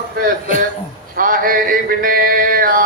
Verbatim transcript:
Shah Ibn